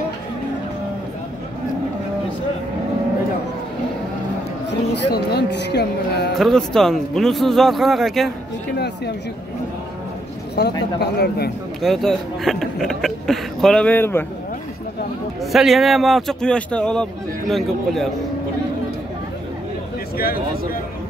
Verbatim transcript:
Qirg'izistondan tushgan bular. Qirg'iziston. Bunisini zot qanaqa aka? Ikkalasi ham shu qora tappaqlardan. Qora qora berma. Sal yana ham olchi quyoshda olib bilan ko'p qilyapti.